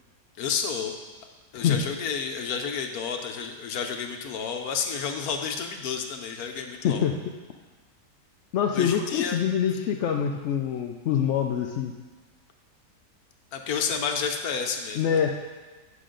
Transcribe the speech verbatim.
Eu sou. Eu já joguei, eu já joguei Dota, já- eu já joguei muito LoL. Assim, eu jogo LoL desde dois mil e doze também, já joguei muito LoL. Nossa, eu Hoje em nunca dia, consegui me identificar muito com, com os mobs, assim, é porque você é mais de F P S mesmo, né? né?